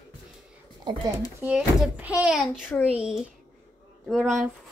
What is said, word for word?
And then here's the pantry. We don't have